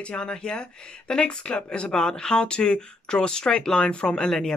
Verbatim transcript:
Diana here. The next clip is about how to draw a straight line from a linear